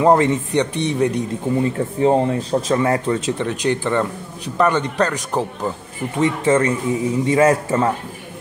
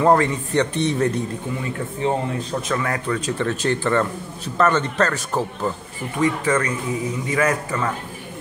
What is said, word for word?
Nuove iniziative di, di comunicazione, social network, eccetera, eccetera. Si parla di Periscope su Twitter in, in diretta, ma